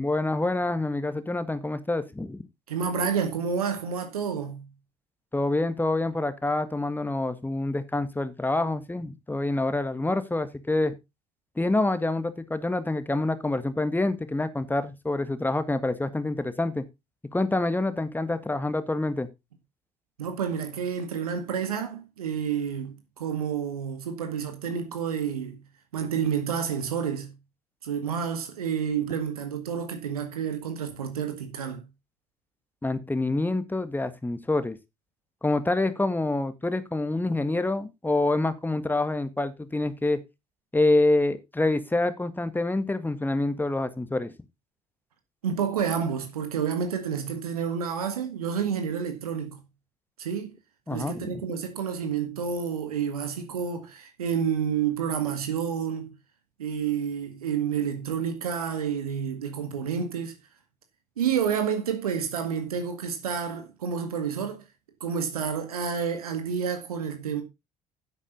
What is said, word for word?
Buenas, buenas, mi amigazo Jonathan, ¿cómo estás? ¿Qué más, Brian? ¿Cómo vas? ¿Cómo va todo? ¿Todo bien? ¿Todo bien por acá? Tomándonos un descanso del trabajo, ¿sí? Estoy en la hora del almuerzo, así que dije, no, vamos a llamar un ratico a Jonathan, que quedamos una conversación pendiente, que me va a contar sobre su trabajo que me pareció bastante interesante. Y cuéntame, Jonathan, ¿qué andas trabajando actualmente? No, pues mira que entré a una empresa eh, como supervisor técnico de mantenimiento de ascensores. Estuvimos eh, implementando todo lo que tenga que ver con transporte vertical. Mantenimiento de ascensores. Como tal, es como, ¿tú eres como un ingeniero o es más como un trabajo en el cual tú tienes que eh, revisar constantemente el funcionamiento de los ascensores? Un poco de ambos, porque obviamente tenés que tener una base. Yo soy ingeniero electrónico, ¿sí? Tienes que Ajá. tener como ese conocimiento eh, básico en programación, eh, en electrónica de de- de componentes. Y obviamente pues también tengo que estar como supervisor, como estar eh, al día con el tema.